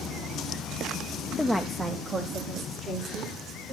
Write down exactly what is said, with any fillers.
The right side, of course, of Missus Tracy.